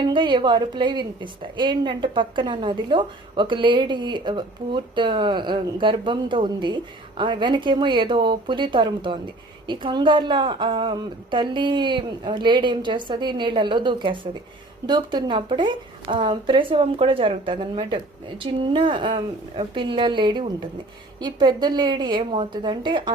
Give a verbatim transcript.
ఇంకా ఏవో అరుపులై వినిపిస్తాయి. ఏంటంటే పక్కన నదిలో ఒక లేడీ పూర్త గర్భంతో ఉంది, వెనకేమో ఏదో పులి తరుముతోంది. ఈ కంగారులో తల్లి లేడీ ఏం చేస్తుంది, నీళ్ళల్లో దూకేస్తుంది. దూకుతున్నప్పుడే ప్రసవం కూడా జరుగుతుంది అనమాట. చిన్న పిల్ల లేడీ ఉంటుంది. ఈ పెద్ద లేడీ ఏమవుతుందంటే